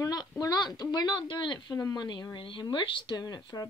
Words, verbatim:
We're not, we're not, we're not doing it for the money or anything. We're just doing it for a